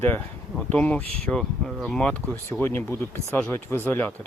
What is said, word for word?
Де? У тому, що матку сьогодні буду підсаджувати в ізолятор.